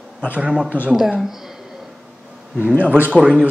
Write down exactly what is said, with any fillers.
Моторемонтный завод? Да. А вы скоро не